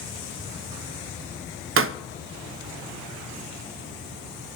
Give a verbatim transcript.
(no speech)